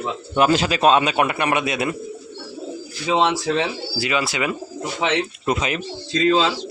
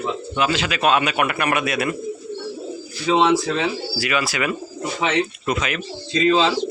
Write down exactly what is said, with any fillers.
তো আপনার সাথে আপনার কন্ট্যাক্ট নাম্বারটা দিয়ে দেন। Zero one seven zero one seven two five two five three one